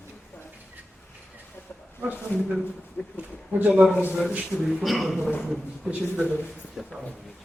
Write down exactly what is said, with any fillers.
Başkanım, hocalarımızla, üç türlü teşekkür ederim.